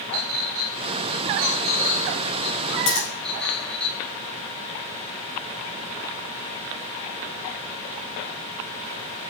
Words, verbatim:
(no speech)